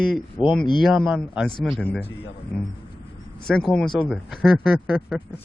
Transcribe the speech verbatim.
웜 이하만 안 쓰면 된대. 음. 센컴은 써도 돼.